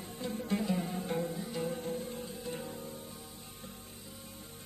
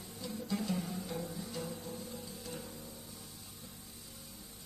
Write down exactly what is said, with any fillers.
(no speech)